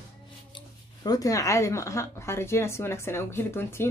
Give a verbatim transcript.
rootigan caadi ma aha waxa rajeynaa si wanaagsan aad uga heli doontiin